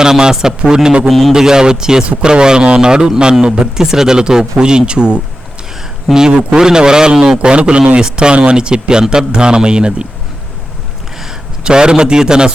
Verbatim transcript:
మాస పూర్ణిమకు ముందుగా వచ్చే శుక్రవారం నాడు నన్ను భక్తి శ్రద్ధలతో పూజించు, నీవు కోరిన వరాలను కానుకలను ఇస్తాను అని చెప్పి అంతర్ధానమైనది. చారుమతి తన